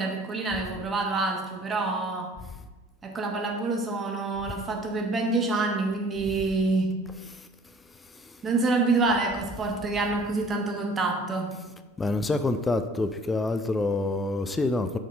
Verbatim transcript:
Da piccolina avevo provato altro, però ecco, la pallavolo sono, l'ho fatto per ben dieci anni, quindi non sono abituata, ecco, a sport che hanno così tanto contatto. Beh, non c'è contatto, più che altro, sì, no.